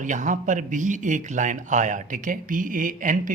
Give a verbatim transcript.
यहाँ पर भी एक लाइन आया, ठीक है, पी ए एन पे